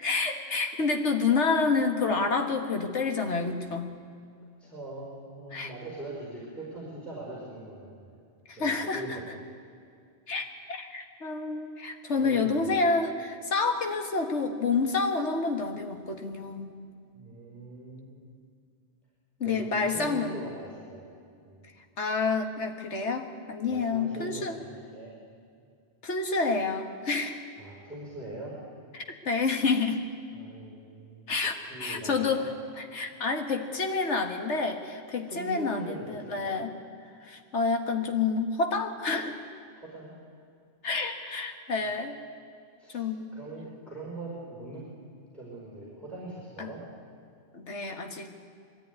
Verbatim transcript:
근데 또 누나는 그걸 알아도 그래도 때리잖아요. 그쵸? 저, 음, 맞아줘야지. 이제 그때부터는 진짜 맞아주는 거예요. 네, 어른이라서. 음, 저는 여동생이랑 싸우긴 했어도 몸싸움은 한 번도 안 해봤거든요. 음, 근데 저는 말싸움은, 분수로 왔었어요. 음, 아, 아, 그래요? 아니에요. 말씀하시는 건 푼수, 무엇이시죠? 푼수예요. 아, 분수예요? 네. 음, 저도, 이해하겠습니다. 아니, 백치미는 아닌데, 백치미는 분수면 아닌데, 네. 무엇일까요? 아, 약간 좀 허당? 허당? 네. 좀, 그런, 그런 건 못 느꼈는데, 허당이셨어요? 네, 아직